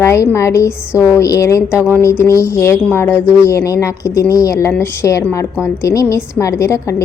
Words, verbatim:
Try ಮಾಡಿ. So ಏನೇನು ತೊಗೊಂಡಿದ್ದೀನಿ, ಹೇಗೆ ಮಾಡೋದು, ಏನೇನು ಹಾಕಿದ್ದೀನಿ ಎಲ್ಲನೂ ಶೇರ್ ಮಾಡ್ಕೊತೀನಿ. ಮಿಸ್ ಮಾಡ್ದಿರ ಖಂಡಿತ